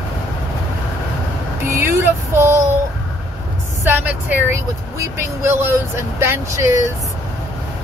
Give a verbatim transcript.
beautiful cemetery with weeping willows and benches